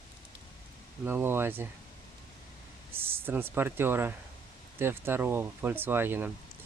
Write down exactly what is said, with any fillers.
на ЛуАЗе с транспортера Т два Volkswagen.